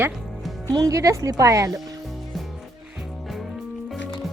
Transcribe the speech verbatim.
मुंगी डसली पायाला.